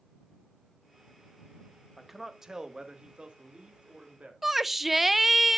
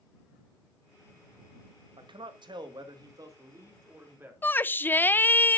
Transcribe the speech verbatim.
I cannot tell whether he felt relieved or embarrassed. Oh, shame!